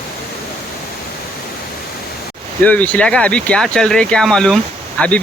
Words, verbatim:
यो विश्ल्या का अभी क्या चल रहे क्या मालूम, अभी